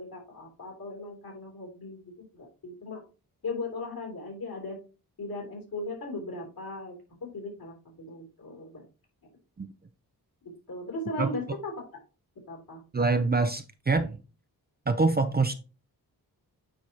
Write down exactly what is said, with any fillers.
atau apa, atau memang karena hobi gitu enggak sih, cuma ya buat olahraga aja. Ada pilihan ekskulnya kan beberapa, aku pilih salah satunya itu basket gitu. Terus selain Aku basket apa kak? Ikut apa? selain basket, aku fokus